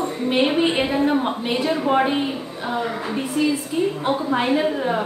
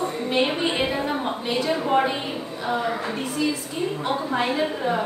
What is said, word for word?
maybe ఏదైనా major body డిసీజ్కి ఒక minor